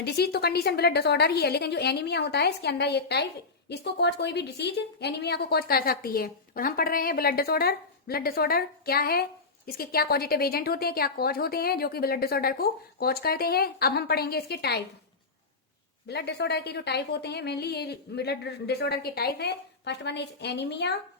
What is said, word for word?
Disease तो condition blood disorder ही है, लेकिन जो एनीमिया होता है इसके अंदर एक टाइप, इसको कॉज कोई भी डिसीज एनीमिया को कॉज कर सकती है। और हम पढ़ रहे हैं ब्लड डिसऑर्डर। ब्लड डिसऑर्डर क्या है, इसके क्या पॉजिटिव एजेंट होते हैं, क्या कॉज होते हैं जो कि ब्लड डिसऑर्डर को कॉज करते हैं। अब हम पढ़ेंगे इसके टाइप। ब्लड डिसऑर्डर के जो टाइप होते हैं, मेनली ये ब्लड डिसऑर्डर के टाइप है। First one is anaemia,